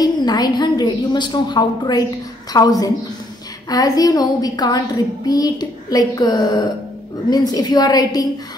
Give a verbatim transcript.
In nine hundred, you must know how to write one thousand. As you know, we can't repeat, like uh, means if you are writing